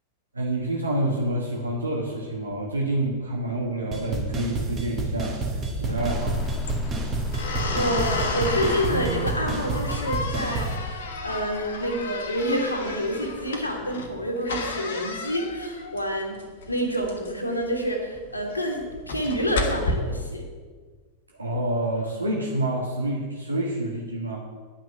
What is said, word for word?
哎，你平常有什么喜欢做的事情吗？我最近还蛮无聊的，你可以推荐一下你的爱好。我我最近的一个爱好就是在呃那个任天堂的游戏机上跟朋友一起联机玩那种怎么说呢，就是呃更偏娱乐向的游戏。哦，Switch 吗？Switch Switch 机吗？